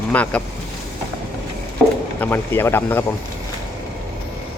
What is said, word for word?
มากครับน้ำมันเกียร์ก็ดำนะครับผม